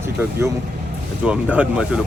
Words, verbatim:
શીખર ગયો હું હજુ અમદાવાદમાં છું તો